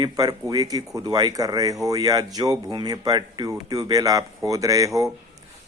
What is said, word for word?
पर कुएं की खुदवाई कर रहे हो या जो भूमि पर ट्यूबवेल आप खोद रहे हो